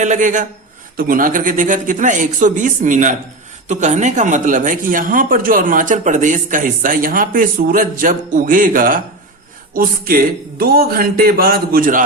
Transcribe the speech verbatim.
लगेगा। तो गुना करके देखा तो कितना, एक सौ बीस मिनट। तो कहने का मतलब है कि यहां पर जो अरुणाचल प्रदेश का हिस्सा है, यहां पे सूरज जब उगेगा उसके दो घंटे बाद गुजरात